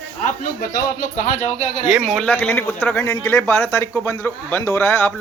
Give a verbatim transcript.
आप लोग बताओ, आप लोग कहाँ जाओगे? अगर ये मोहल्ला क्लिनिक उत्तराखंड इनके लिए बारह तारीख को बंद बंद हो रहा है। आप